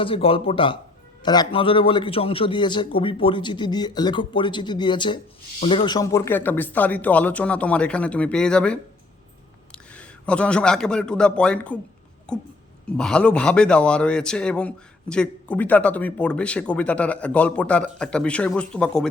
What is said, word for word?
যে গল্পটা তার এক নজরে বলে কিছু অংশ দিয়েছে, কবি পরিচিতি দিয়ে লেখক পরিচিতি দিয়েছে, লেখক সম্পর্কে একটা বিস্তারিত আলোচনা তোমার এখানে তুমি পেয়ে যাবে। রচনার সময় একেবারে টু দ্য পয়েন্ট খুব খুব ভালোভাবে দেওয়া রয়েছে এবং যে কবিতাটা তুমি পড়বে সে কবিতাটার গল্পটার একটা বিষয়বস্তু বা কবিতা